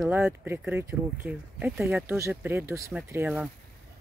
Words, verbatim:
желают прикрыть руки. Это я тоже предусмотрела.